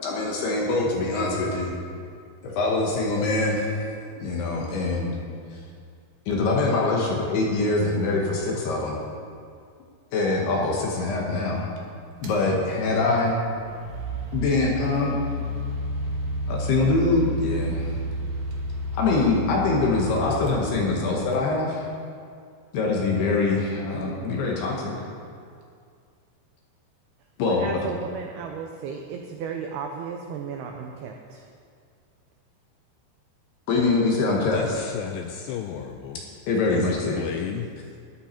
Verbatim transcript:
I'm in the same boat, to be honest with you. If I was a single man, you know, and, you know, because I've been in my relationship for eight years and married for six of them, and almost six and a half now. But had I been um, a single dude, yeah. I mean, I think the result, I still have the same results that I have. That is be very, um, be very toxic. Well, as a woman, I will say it's very obvious when men are unkept. What do you mean when you say unkept? That sounded so horrible. It very much is.